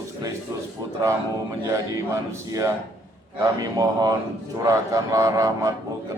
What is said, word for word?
Kristus putramu menjadi manusia, kami mohon curahkanlah rahmat-Mu ke